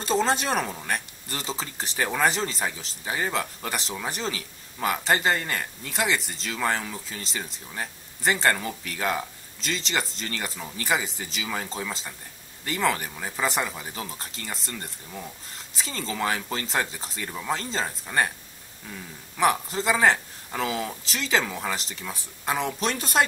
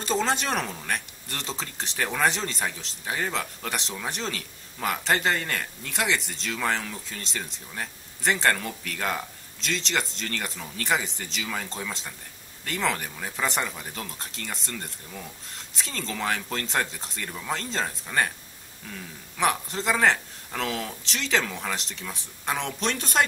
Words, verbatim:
と同じようなものをねずっとクリックして同じように作業していただければ、私と同じようにまあ大体ねにかげつでじゅうまんえんを目標にしてるんですけどね、前回のモッピーがじゅういちがつじゅうにがつのにかげつでじゅうまんえん超えましたんで、で今までもねプラスアルファでどんどん課金が進んでるんですけども、月にごまんえんポイントサイトで稼げればまあいいんじゃないですかね。うん、まあそれからね、あの注意点もお話しておきます。あのポイントサイト